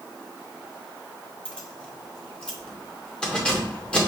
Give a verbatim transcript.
(no speech)